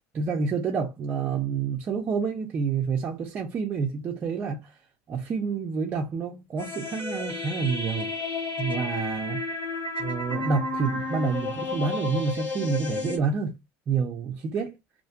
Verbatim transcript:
Thực ra ngày xưa tớ đọc uh, Sherlock Holmes ấy, thì về sau tớ xem phim ấy thì tớ thấy là ờ, phim với đọc nó có sự khác nhau khá là nhiều. Và ờ, đọc thì ban đầu mình cũng không đoán được, nhưng mà xem phim mình có vẻ dễ đoán hơn nhiều chi tiết.